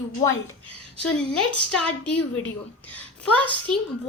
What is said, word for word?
world. So let's start the video. First thing,